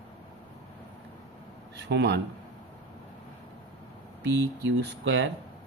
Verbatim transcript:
সমান P Q square